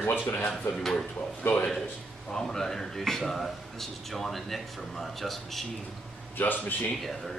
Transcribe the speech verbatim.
What's going to happen February twelfth? Go ahead, Jason. Well, I'm going to introduce, uh, this is John and Nick from uh, Just Machine. Just Machine? Yeah, they're